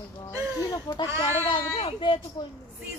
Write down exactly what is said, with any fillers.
Kilo photo carried out.